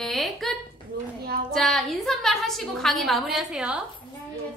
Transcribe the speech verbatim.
네, 끝. 자, 인사말 하시고 강의 마무리하세요.